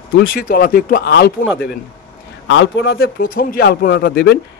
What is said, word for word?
তুলসী তলাতে একটু আলপনা দেবেন। আলপনাতে প্রথম যে আলপনাটা দেবেন